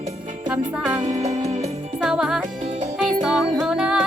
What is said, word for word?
คำสั่งสวรรค์ให้สองเฮานา